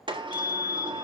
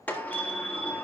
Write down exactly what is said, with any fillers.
(no speech)